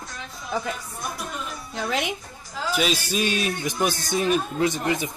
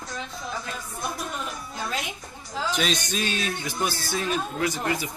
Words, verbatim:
Okay. Y'all ready? J C, you're supposed to sing Where's the Where's the